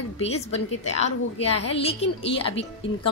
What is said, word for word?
base बन के तैयार हो गया है, लेकिन ये अभी इनकम